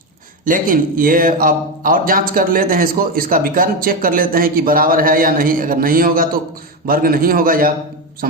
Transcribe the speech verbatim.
लेकिन ये अब और जांच कर लेते हैं, इसको इसका विकर्ण चेक कर लेते हैं कि बराबर है या नहीं। अगर नहीं होगा तो वर्ग नहीं होगा या